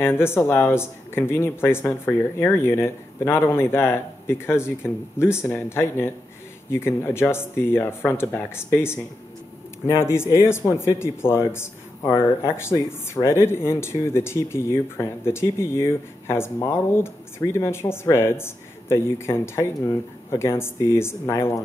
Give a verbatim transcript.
And this allows convenient placement for your air unit, but not only that, because you can loosen it and tighten it, you can adjust the uh, front to back spacing. Now these A S one fifty plugs are actually threaded into the T P U print. The T P U has modeled three-dimensional threads that you can tighten against these nylon